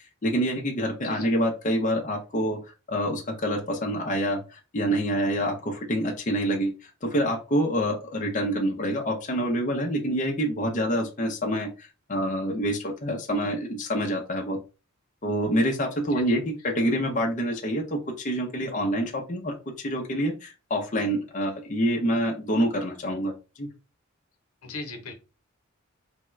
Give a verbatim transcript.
लेकिन ये है कि घर पे जी, आने जी। के बाद कई बार आपको अ, उसका कलर पसंद आया या नहीं आया या आपको फिटिंग अच्छी नहीं लगी, तो फिर आपको अ, रिटर्न करना पड़ेगा। ऑप्शन अवेलेबल है, लेकिन ये है कि बहुत ज़्यादा उसमें समय अ, वेस्ट होता है, समय समय जाता है बहुत। तो मेरे हिसाब से तो जी, वही है जी। कि कैटेगरी में बाँट देना चाहिए, तो कुछ चीज़ों के लिए ऑनलाइन शॉपिंग और कुछ चीज़ों के लिए ऑफ़लाइन अ, ये मैं दोनों करना चाहूँगा। जी। जी, जी, बिल